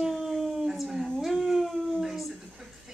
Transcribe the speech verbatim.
That's what happened to me.